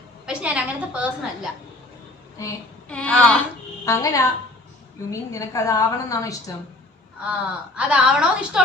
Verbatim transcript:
പക്ഷെ ഞാൻ അങ്ങനത്തെ പേഴ്സൺ അല്ല. അങ്ങനെ നിനക്ക് അതാവണം എന്നാണോ ഇഷ്ടം? അതാവണോന്ന് ഇഷ്ടം